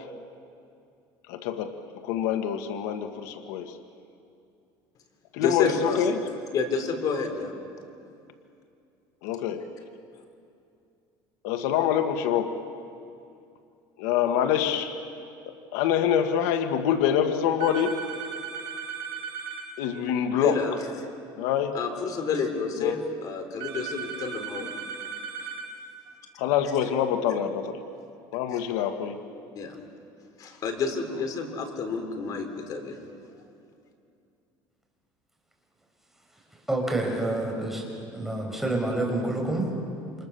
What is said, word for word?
اعتقد بكون ما عنده ما عنده فرصه كويس. Joseph, is okay? Yeah, Joseph, go ahead. Yeah. Okay. السلام عليكم شباب. آه معلش أنا هنا في حاجة بقول بينه في somebody is being blocked. آه فرصة ده لجوزيف. خلي جوزيف يتكلم هو. خلاص كويس ما بطلع بطل. ما مشكلة أخوي. Yeah. جوزيف جوزيف after ممكن ما يبتدي. اوكي السلام عليكم كلكم.